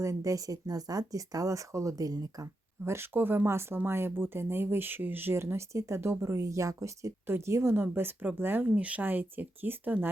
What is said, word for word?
Хвилин десять назад дістала з холодильника. Вершкове масло має бути найвищої жирності та доброї якості, тоді воно без проблем вмішається в тісто